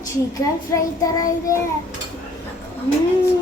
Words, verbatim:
Chicken fry ತರ ಇದೆ.